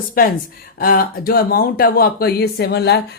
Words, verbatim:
expense जो amount है वो आपका ये सेवन लाख